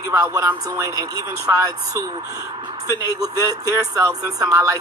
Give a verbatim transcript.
figure out what I'm doing and even try to finagle their, their selves into my life